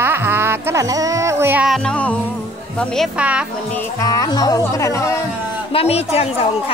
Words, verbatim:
à cái là nữa ui à nó và mấy pha phần đi khá nó cái là nữa mà mi chân rồng